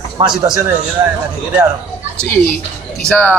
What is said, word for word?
más situaciones que, que crearon. Sí, quizá